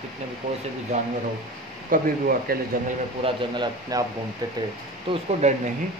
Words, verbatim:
कितने भी कोई से भी जानवर हो, कभी भी वो अकेले जंगल में पूरा जंगल अपने आप घूमते थे, तो उसको डर नहीं